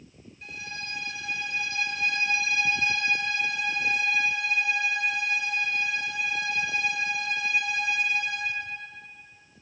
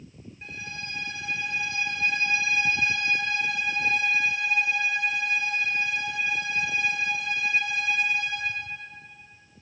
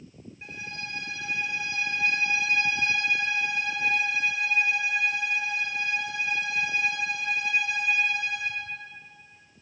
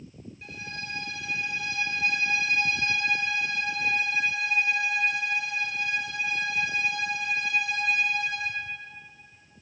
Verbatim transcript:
(no speech)